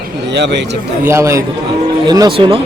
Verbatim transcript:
యాభై చెప్తా యాభై ఐదు ఎన్ని వస్తువులు